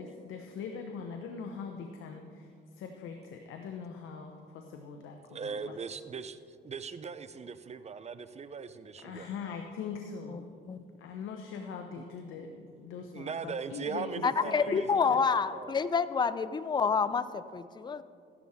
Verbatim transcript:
The flavored one, I don't know how they can separate it. I don't know how possible that could be. Uh, the, the, the sugar is in the flavor, and the flavor is in the sugar. Uh-huh, I think so. I'm not sure how they do the those ones. Nada, how many? And a bit more, flavored one, a bit more, how much separate?